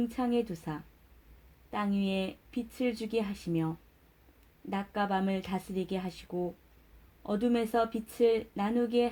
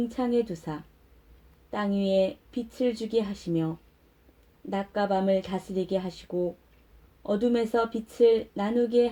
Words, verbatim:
창에 두사 땅 위에 빛을 주게 하시며 낮과 밤을 다스리게 하시고 어둠에서 빛을 나누게